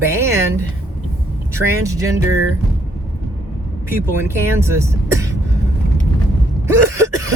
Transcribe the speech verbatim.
banned transgender people in Kansas